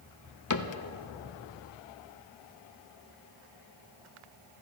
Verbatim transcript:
(no speech)